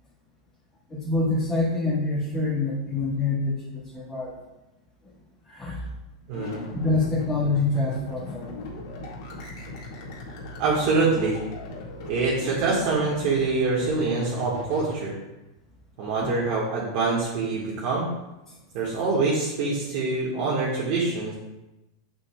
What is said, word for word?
It's both exciting and reassuring that human heritage can survive, Mm. even as technology transforms our. Absolutely. It's a testament to the resilience of culture. No matter how advanced we become, there's always space to honor tradition